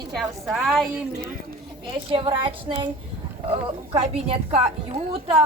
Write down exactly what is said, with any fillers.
Взаимным, еще врачный кабинет каюта.